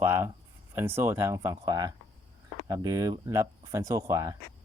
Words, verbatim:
ขวาฟันโซ่ทางฝั่งขวาครับหรือรับฟันโซ่ขวา